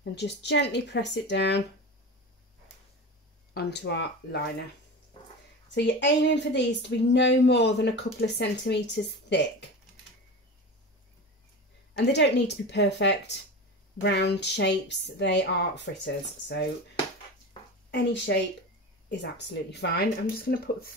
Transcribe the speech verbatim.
and just gently press it down onto our liner. So you're aiming for these to be no more than a couple of centimetres thick. And they don't need to be perfect round shapes, they are fritters, so any shape is absolutely fine. I'm just going to put